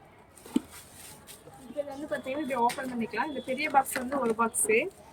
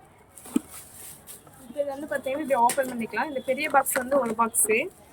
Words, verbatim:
இது வந்து பார்த்தீங்கன்னா இப்படி ஓப்பன் பண்ணிக்கலாம். இந்த பெரிய பாக்ஸ் வந்து ஒரு பாக்ஸு,